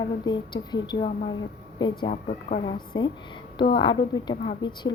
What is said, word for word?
আরও দুই একটা ভিডিও আমার পেজে আপলোড করা আছে। তো আরও দুইটা ভাবি ছিল